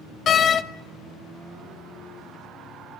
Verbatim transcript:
(no speech)